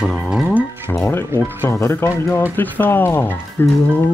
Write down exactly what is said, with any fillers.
あれ？おっさん、誰か？いやー、できたー。うわー。